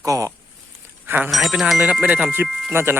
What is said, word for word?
ก็ห่างหายไปนานเลยครับไม่ได้ทำคลิปน่าจะนาน